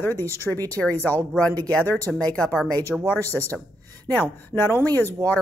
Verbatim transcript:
These tributaries all run together to make up our major water system. Now, not only is water